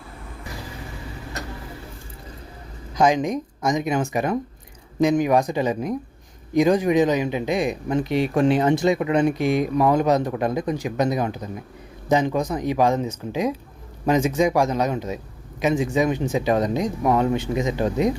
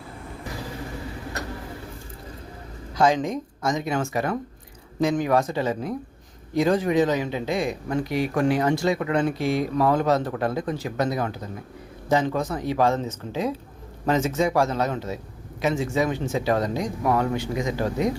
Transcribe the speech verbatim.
Hi అండి, అందరికీ నమస్కారం. నేను మీ వాసు టైలర్ని. ఈరోజు వీడియోలో ఏంటంటే మనకి కొన్ని అంచులై కుట్టడానికి మామూలు పాదంతో కుట్టాలంటే కొంచెం ఇబ్బందిగా ఉంటుందండి. దానికోసం ఈ పాదం తీసుకుంటే మన జిగ్జాగ్ పాదం లాగా ఉంటుంది, కానీ జిగ్జాగ్ మిషన్ సెట్ అవ్వదండి, మామూలు మిషన్కే సెట్ అవుద్ది.